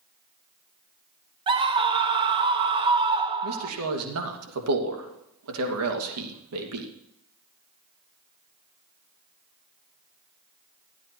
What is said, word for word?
Mister Shaw is not a bore, whatever else he may be.